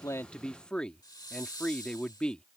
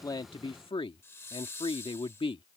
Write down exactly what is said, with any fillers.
land to be free, and free they would be.